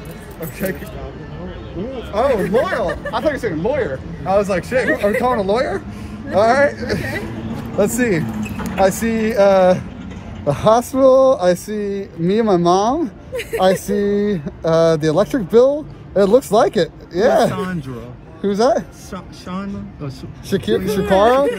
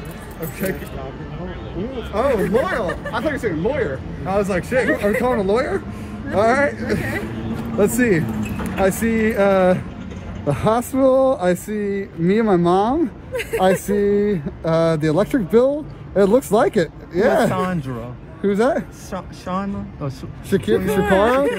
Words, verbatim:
Okay. Oh, loyal. I thought you were saying lawyer. I was like, shit, are we calling a lawyer? All right. Okay. Let's see. I see uh, the hospital. I see me and my mom. I see uh, the electric bill. It looks like it. Yeah. Chandra. Who's that? Sh Shana? Oh, Sh Shakira? Shakara?